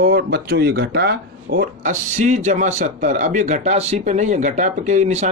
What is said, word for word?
और बच्चों ये घटा और अस्सी जमा सत्तर, अब ये घटा अस्सी पे नहीं है, घटा पे के निशान